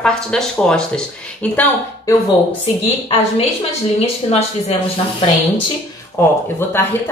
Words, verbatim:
parte das costas. Então, eu vou seguir as mesmas linhas que nós fizemos na frente. Ó, eu vou estar retraçando